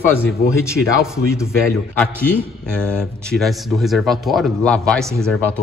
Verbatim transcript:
fazer? Vou retirar o fluido velho aqui, é, tirar esse do reservatório, lavar esse reservatório